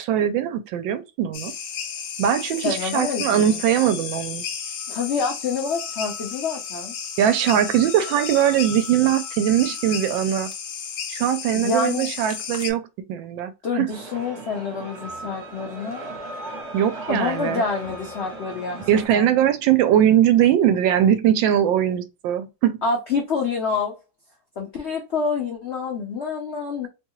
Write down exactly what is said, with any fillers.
söylediğini hatırlıyor musun onu? Ben çünkü hiçbir Selena şarkısını Gomez. anımsayamadım onun. Tabii ya, Selena Gomez şarkıcı zaten. Ya şarkıcı da sanki böyle zihnimden silinmiş gibi bir anı. Şu an Selena Yani- Gomez'in şarkıları yok zihnimde. Dur düşüneyim Selena Gomez'in şarkılarını. Yok Bana da yani. gelmedi şarkıları Ya gerçekten. Selena Gomez çünkü oyuncu değil midir? Yani Disney Channel oyuncusu. Aa, People You Know. Some people you know, na na na na.